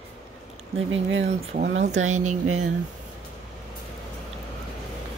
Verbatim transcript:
Living room, formal dining room.